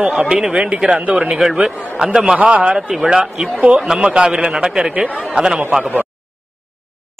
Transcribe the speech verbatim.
அப்படின்னு வேண்டிக்கிற அந்த ஒரு நிகழ்வு, அந்த மகாஹாரதி விழா இப்போ நம்ம காவிரியில நடக்க இருக்கு. அதை நம்ம பார்க்க போறோம்.